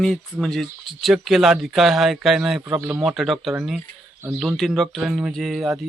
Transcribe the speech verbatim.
म्हणजे चेक केलं आधी काय आहे काय नाही प्रॉब्लेम मोठ्या डॉक्टरांनी, दोन तीन डॉक्टरांनी म्हणजे आधी